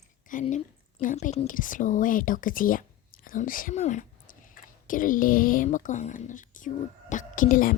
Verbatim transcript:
കാരണം ഞാൻ ഭയങ്കര സ്ലോ ആയിട്ടൊക്കെ ചെയ്യാം, അതുകൊണ്ട് ക്ഷമ വേണം. എനിക്കൊരു ലാമ്പൊക്കെ വാങ്ങണം, ഒരു ക്യൂട്ട് ഡക്കിൻ്റെ ലാമ്പ്.